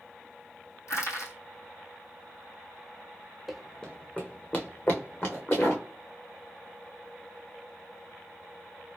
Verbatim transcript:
(no speech)